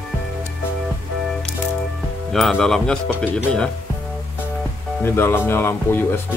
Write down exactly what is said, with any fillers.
Ya, dalamnya seperti ini ya. Ini dalamnya lampu U S B